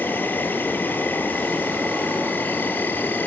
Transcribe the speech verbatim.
(no speech)